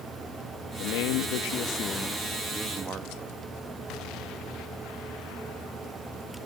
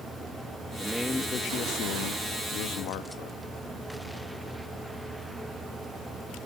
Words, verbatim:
The name that she assumed was Martha.